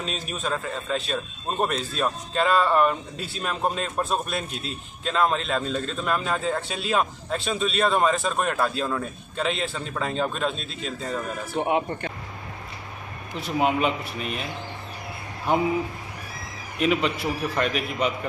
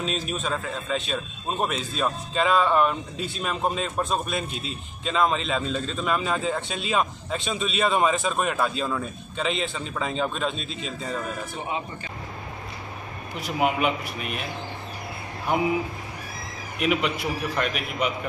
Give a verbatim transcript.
New fresher उनको भेज दिया, कह रहा डीसी मैम को हमने परसों कंप्लेन की थी कि ना हमारी लैब नहीं लग रही, तो मैम ने आज एक्शन लिया। एक्शन तो लिया तो हमारे सर को ही हटा दिया उन्होंने, कह रहा ये सर नहीं पढ़ाएंगे, आपकी राजनीति खेलते हैं वगैरह से। तो आपका क्या कुछ मामला कुछ नहीं है, हम इन बच्चों के फ़ायदे की बात कर